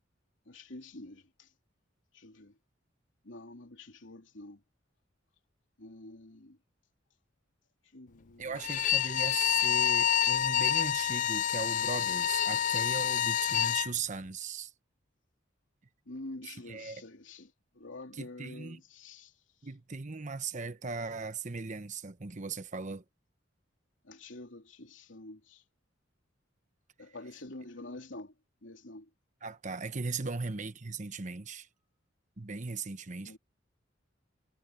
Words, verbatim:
Acho que é isso mesmo. Deixa eu ver. Não, não é Bastante Words, não. Hum... Eu achei que poderia ser um bem antigo, que é o Brothers, A Tale Between Two Sons. Hum, deixa eu ver se é isso. Que tem, Brothers... que tem uma certa semelhança com o que você falou. A Tale of Two Sons. É parecido mesmo, não, nesse não. Nesse não. Ah, tá. É que ele recebeu um remake recentemente. Bem recentemente.